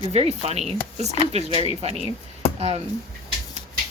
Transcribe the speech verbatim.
You're very funny. This group is very funny. Um,